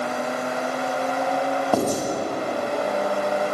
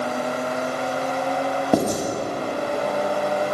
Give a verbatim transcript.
(no speech)